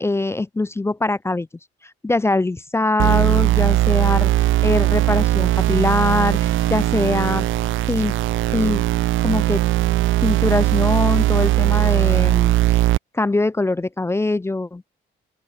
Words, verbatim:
eh, exclusivo para cabellos, ya sea alisados, ya sea eh, reparación capilar, ya sea tin- tin- como que tinturación, todo el tema de mm, cambio de color de cabello.